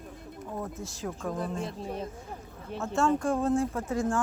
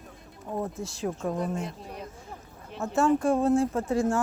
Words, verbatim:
От ще кавуни. А там кавуни по тринадцять.